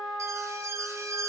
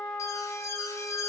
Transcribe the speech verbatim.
(no speech)